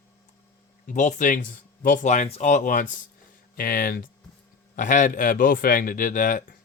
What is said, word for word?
both things, both lines all at once, and I had a Bowfang that did that.